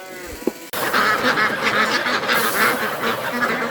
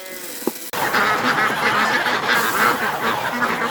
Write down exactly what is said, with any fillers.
(no speech)